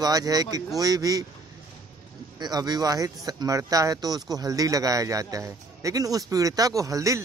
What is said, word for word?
रिवाज है कि कोई भी अविवाहित मरता है तो उसको हल्दी लगाया जाता है, लेकिन उस पीड़िता को हल्दी